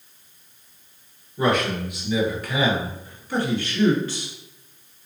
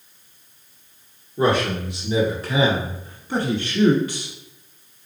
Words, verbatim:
Russians never can, but he shoots.